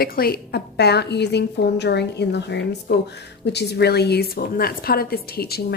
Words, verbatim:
about using form drawing in the homeschool, which is really useful, and that's part of this teaching